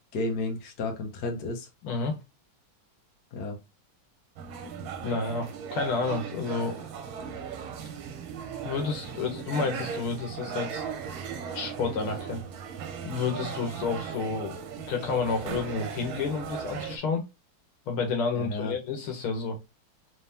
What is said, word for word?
Gaming stark im Trend ist. Mhm. Ja. Naja, keine Ahnung. Also würdest, also du meintest, du würdest das als Sport anerkennen. Würdest du es auch so, da kann man auch irgendwo hingehen, um das anzuschauen? Weil bei den anderen Ja. Turnieren ist es ja so.